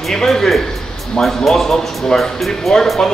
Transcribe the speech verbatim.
Ninguém vai ver. Mas nós vamos colar fita de borda para